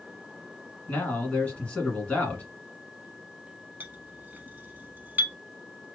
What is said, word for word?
Now there's considerable doubt.